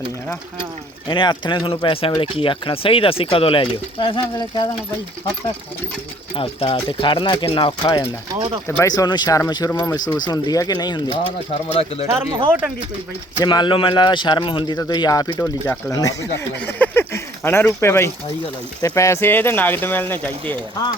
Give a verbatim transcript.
ਨਹੀਂ ਹੈਨਾ। ਹਾਂ ਇਹਨੇ ਹੱਥ ਨੇ ਤੁਹਾਨੂੰ ਪੈਸਿਆਂ ਵੇਲੇ ਕੀ ਆਖਣਾ? ਸਹੀ ਦੱਸੀ ਕਦੋਂ ਲੈ ਜਾਓ? ਪੈਸਿਆਂ ਵੇਲੇ ਕਹਿ ਦੇਣਾ ਬਾਈ ਹਫ਼ਤਾ ਖੜਨਾ। ਹਫ਼ਤਾ ਤੇ ਖੜਨਾ ਕਿੰਨਾ ਔਖਾ ਹੋ ਜਾਂਦਾ। ਤੇ ਬਾਈ ਤੁਹਾਨੂੰ ਸ਼ਰਮ ਸ਼ੁਰਮ ਮਹਿਸੂਸ ਹੁੰਦੀ ਹੈ ਕਿ ਨਹੀਂ ਹੁੰਦੀ? ਹਾਂ ਨਾ ਸ਼ਰਮ ਦਾ ਕਿਲੇ ਸ਼ਰਮ ਹੋ ਟੰਗੀ ਪਈ ਬਾਈ। ਜੇ ਮੰਨ ਲਓ ਮੈਨੂੰ ਲੱਗਦਾ ਸ਼ਰਮ ਹੁੰਦੀ ਤਾਂ ਤੁਸੀਂ ਆਪ ਹੀ ਢੋਲੀ ਚੱਕ ਲੈਂਦੇ ਹਨਾ ਰੂਪੇ ਬਾਈ? ਸਹੀ ਗੱਲ ਆ ਜੀ। ਤੇ ਪੈਸੇ ਇਹਦੇ ਨਗਦ ਮਿਲਣੇ ਚਾਹੀਦੇ ਆ। ਹਾਂ